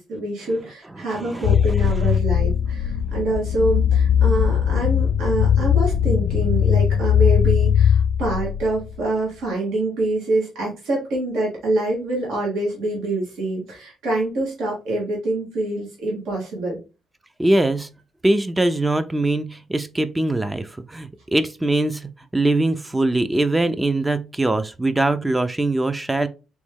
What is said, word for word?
we should have a hope in our life. And also uh, i'm uh, I was thinking like uh, maybe part of uh, finding peace is accepting that life will always be busy. Trying to stop everything feels impossible. Yes, peace does not mean escaping life. It means living fully, even in the chaos, without losing yourself